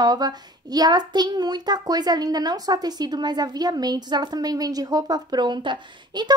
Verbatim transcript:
nova. E ela tem muita coisa linda, não só tecido, mas aviamentos. Ela também vende roupa pronta. Então,